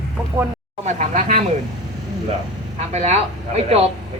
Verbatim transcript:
บางคนก็มาทำละห้าหมื่นทำไปแล้วไม่จบไม่